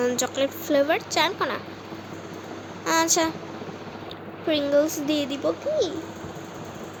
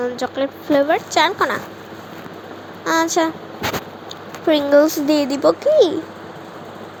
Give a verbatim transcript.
Chocolate flavour চার কোনা। আচ্ছা প্রিঙ্গলস দিয়ে দিব কি?